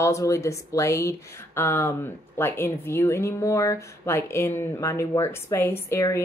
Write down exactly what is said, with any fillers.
really displayed um, like in view anymore, like in my new workspace area.